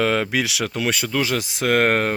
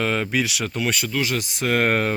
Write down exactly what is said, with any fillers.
більше, тому що дуже